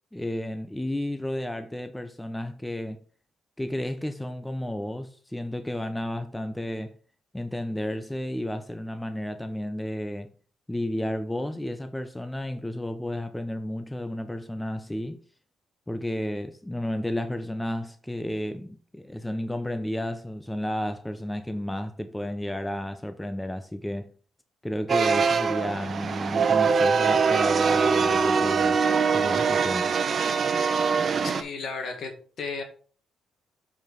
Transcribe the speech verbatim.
eh, y rodearte de personas que, que crees que son como vos. Siento que van a bastante entenderse y va a ser una manera también de lidiar vos y esa persona. Incluso vos podés aprender mucho de una persona así, porque normalmente las personas que eh, son incomprendidas son, son las personas que más te pueden llegar a sorprender. Así que creo que ese sería mi, mi consejo por ahora de, de todo, todo este tema. Sí, la verdad que te